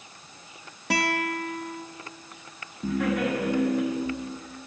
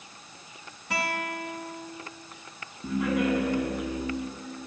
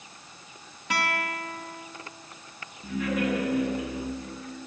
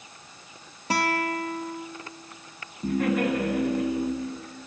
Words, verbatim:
(no speech)